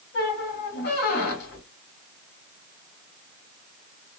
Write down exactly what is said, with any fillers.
(no speech)